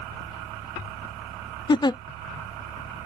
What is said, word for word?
(no speech)